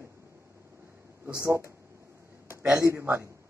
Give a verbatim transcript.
दोस्तों, पहली बीमारी